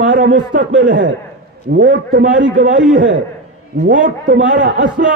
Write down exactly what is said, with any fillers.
तुम्हारा मुस्तकबिल है, वोट तुम्हारी गवाही है, वोट तुम्हारा असला